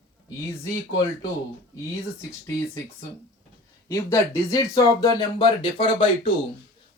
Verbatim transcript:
is equal to is sixty-six. If the digits of the number differ by two,